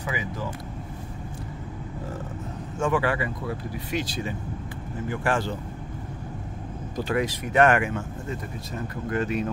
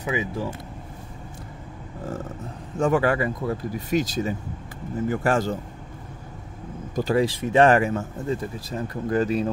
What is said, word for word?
Freddo, eh, lavorare è ancora più difficile. Nel mio caso potrei sfidare, ma vedete che c'è anche un gradino